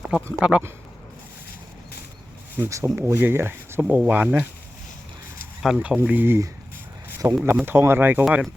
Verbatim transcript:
đọc đọc đọcส้มโอเยอะๆส้มโอหวานนะพันธุ์ทองดีส่งลำทองอะไรก็ว่ากัน